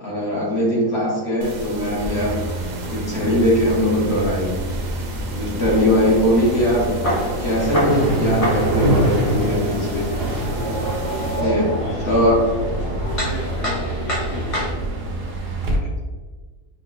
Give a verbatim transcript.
और अगले दिन क्लास गए तो मैं गया छड़ी लेके हम लोग को दौड़ाई, सिस्टर ये वाली बोली कि आप कैसे याद करते हो। तो